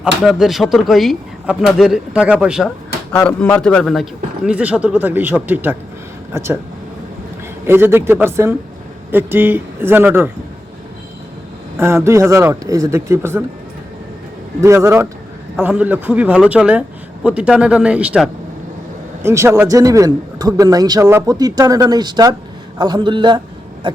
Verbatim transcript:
আপনাদের সতর্কই আপনাদের টাকা পয়সা আর মারতে পারবে না কেউ, নিজে সতর্ক থাকলেই সব ঠিকঠাক। আচ্ছা, এই যে দেখতে পাচ্ছেন একটি জেনারেটর দুই হাজার ওয়াট, এই যে দেখতেই পাচ্ছেন দুই হাজার ওয়াট, আলহামদুলিল্লাহ খুবই ভালো চলে, প্রতি টানে টানে স্টার্ট। ইনশাল্লাহ যে নেবেন ঠকবেন না, ইনশাল্লাহ প্রতি টানে টানে স্টার্ট। আলহামদুলিল্লাহ